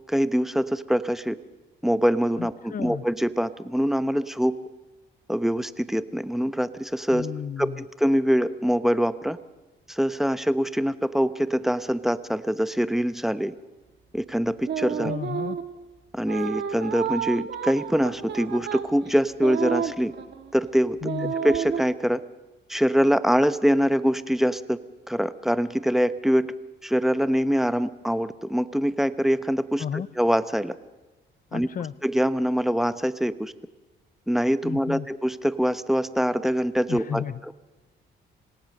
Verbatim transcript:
काही दिवसाचाच प्रकाश आहे. मोबाईलमधून आपण अच्छा. मोबाईल जे पाहतो. म्हणून आम्हाला झोप अ, व्यवस्थित येत नाही. म्हणून रात्रीचा सहज हं. कमीत कमी वेळ मोबाईल वापरा. सहसा अशा गोष्टी नका पाहू, की त्या तासंतास चालतात. जसे रील्स झाले, एखादा पिक्चर झाला हां, हां. आणि एखादं म्हणजे काही पण असो, ती गोष्ट खूप जास्त वेळ जर असली, तर ते होतं. त्याच्यापेक्षा काय करा, शरीराला आळस देणाऱ्या गोष्टी जास्त करा. कारण की त्याला ॲक्टिव्हेट शरीराला नेहमी आराम आवडतो. मग तुम्ही काय करा, एखादं हां, पुस्तक हां. घ्या वाचायला आणि अच्छा. पुस्तक घ्या म्हणा, मला वाचायचं आहे पुस्तक. नाही हं, तुम्हाला हं. ते पुस्तक वाचता-वाचता अर्ध्या घंट्यात झोप आली तर?